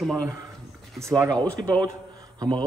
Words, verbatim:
Schon mal das Lager ausgebaut, haben wir